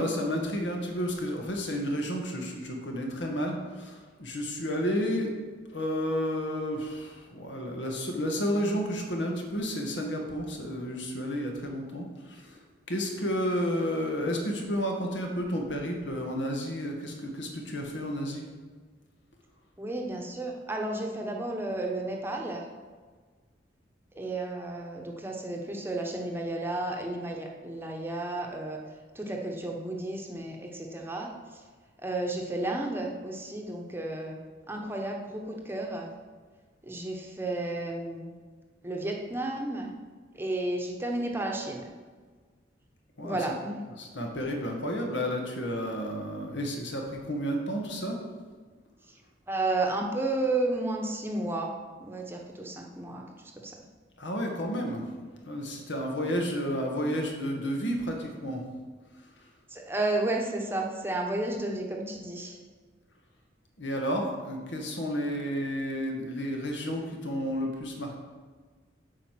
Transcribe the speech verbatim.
Ça m'intrigue un petit peu parce que en fait, c'est une région que je, je connais très mal. Je suis allé... Euh, voilà, la, seule, la seule région que je connais un petit peu, c'est Singapour. Je suis allé il y a très longtemps. Qu'est-ce que... Est-ce que tu peux me raconter un peu ton périple en Asie? Qu'est-ce que, qu'est-ce que tu as fait en Asie? Oui, bien sûr. Alors, j'ai fait d'abord le, le Népal. Et euh, donc là, c'est plus la chaîne Himalaya, l'Himalaya, euh, toute la culture bouddhisme, et, etc. Euh, j'ai fait l'Inde aussi, donc euh, incroyable, gros coup de cœur. J'ai fait le Vietnam et j'ai terminé par la Chine. Ouais, voilà. C'est un périple incroyable. Là, là, tu as... Et ça a pris combien de temps tout ça? euh, Un peu moins de six mois, on va dire plutôt cinq mois, quelque chose comme ça. Ah ouais, quand même. C'était un voyage, un voyage de, de vie pratiquement. Euh, ouais, c'est ça. C'est un voyage de vie, comme tu dis. Et alors, quelles sont les, les régions qui t'ont le plus marqué?